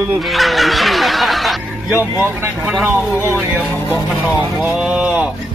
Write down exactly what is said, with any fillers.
Yo mbok nek menapa ya mbok menapa